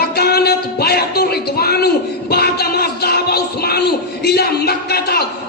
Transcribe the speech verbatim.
kanat bayatul ridwanu ba'da mazda wa usmanu ila makkata